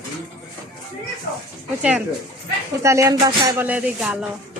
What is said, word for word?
বুঝছেন ইতালিয়ান ভাষায় বলে রিগালো।